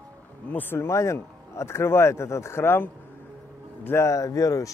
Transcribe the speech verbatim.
мусульманин открывает этот храм для верующих.